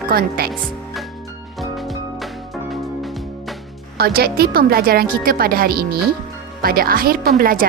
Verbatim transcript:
Konteks. Objektif pembelajaran kita pada hari ini, pada akhir pembelajaran